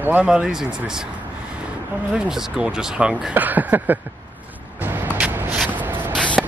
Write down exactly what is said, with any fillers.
Why am I losing to this? I'm losing to this gorgeous hunk.